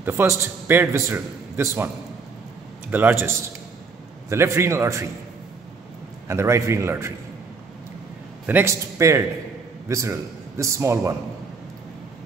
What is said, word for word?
The first paired visceral, this one, the largest, the left renal artery and the right renal artery. The next paired visceral, this small one,